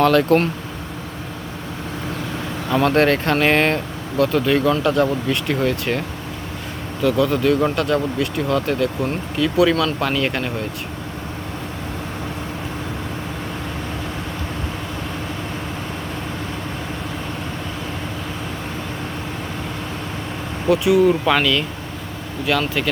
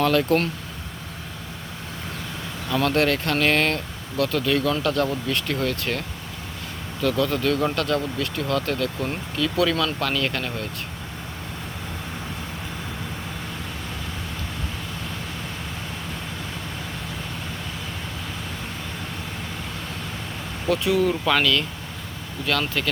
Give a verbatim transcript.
আলাইকুম। আমাদের এখানে গত দুই ঘন্টা যাবৎ বৃষ্টি হয়েছে। তো গত দুই ঘন্টা যাবৎ বৃষ্টি হওয়াতে দেখুন কি পরিমাণ পানি এখানে হয়েছে। প্রচুর পানি উজান থেকে